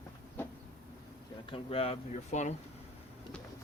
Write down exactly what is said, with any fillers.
Gonna come grab your funnel.